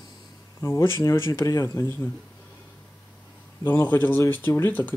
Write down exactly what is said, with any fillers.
Очень и очень приятно, не знаю. Давно хотел завести улиток.